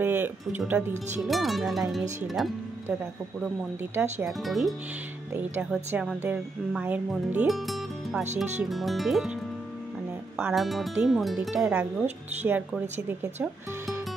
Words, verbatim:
পুজোটা দিচ্ছিল, আমরা লাইনে ছিলাম। তো দেখো পুরো মন্দিরটা শেয়ার করি। তো এইটা হচ্ছে আমাদের মায়ের মন্দির, পাশেই শিব মন্দির, মানে পাড়ার মধ্যেই মন্দিরটা। এর আগেও শেয়ার করেছি, দেখেছো।